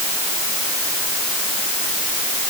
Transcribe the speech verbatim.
(no speech)